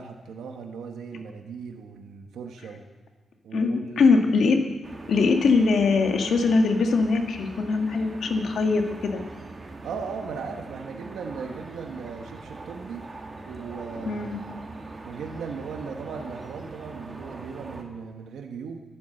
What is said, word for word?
حطيناها اللي هو زي المناديل والفرشه و... لقيت لقيت ال- الشوز اللي هتلبسه هناك يكون اهم حاجه مش متخيط وكده. اه اه ما انا عارف، ما احنا جبنا ال- جبنا الشبشب طبي و- مم. وجبنا اللي هو اللي طبعا الاحرام اللي هو بيبقى من من غير جيوب.